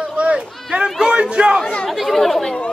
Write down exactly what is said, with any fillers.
Get him going, Jones! I think we're gonna win.